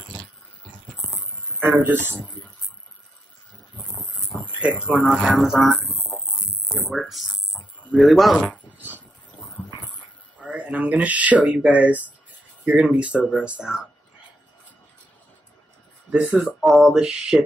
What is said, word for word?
And I just picked one off Amazon. It works really well. Alright, and I'm gonna show you guys. You're gonna be so grossed out. This is all the shit